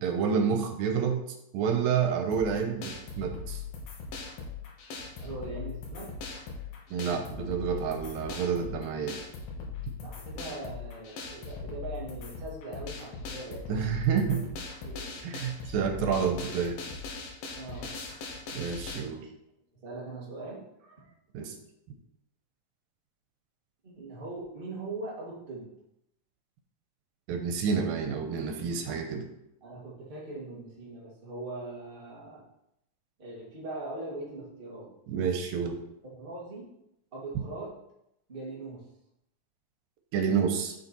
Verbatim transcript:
ولا المخ بيغلط ولا عروق العين بتتمد؟ هو العين بتتمد؟ لا، بتضغط على الغدد الدمعية. بعد كده الإجابة يعني ساذجة أوي عشان كده. ده أكتر عضلة بتتضايق. اه ماشي قول. أسألك أنا سؤال. اسأل. إن هو مين هو أبو الطب؟ ابن سينا باين أو ابن النفيس حاجة كده. أنا كنت فاكر إنه ابن سينا بس هو آه، في بقى أقول لك بقية الاختيارات. ماشي قول. الرازي، أبقراط، جالينوس. جالينوس.